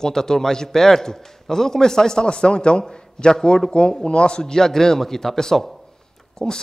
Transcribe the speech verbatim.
contator mais de perto, nós vamos começar a instalação então de acordo com o nosso diagrama aqui, tá pessoal? Como